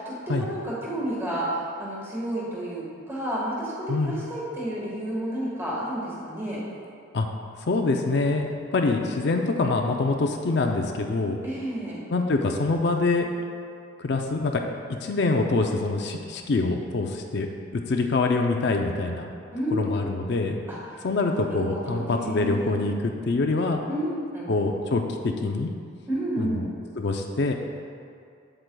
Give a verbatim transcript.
とってもなんか興味が、あの、強いというか、またそこで暮らうん。したいっていう理由も何かあるんですかね？あ、そうですね。やっぱり自然とか、まあ、もともと好きなんですけど、ええ。なんというかその場で暮らす、なんかいちねんを通してそのし四季を通して移り変わりを見たいみたいなうところもあるのーん。で、あ、そうなるとなるほどこう単発で旅行ね。に行くっていうよりは、うん、うん。こう長期的に、うんうん。あの、過ごして